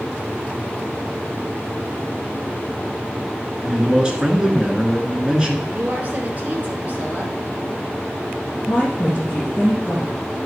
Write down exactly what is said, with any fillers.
In the most friendly manner that you mentioned. You are seventeen, said Priscilla. My point of view, thank God.